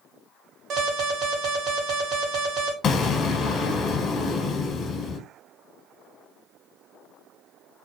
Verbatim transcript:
(no speech)